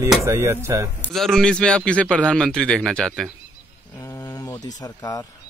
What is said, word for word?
ये सही अच्छा है। दो हजार उन्नीस में आप किसे प्रधानमंत्री देखना चाहते हैं? मोदी सरकार।